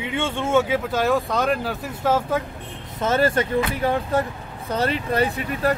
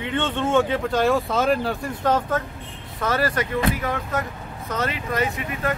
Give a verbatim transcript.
Video जरूर अगे पहुँचाओ सारे नर्सिंग स्टाफ तक, सारे सिक्योरिटी गार्ड्स तक, सारी ट्राई सिटी तक।